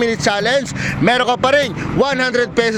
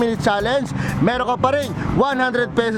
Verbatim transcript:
minute challenge, meron ka pa rin one hundred pesos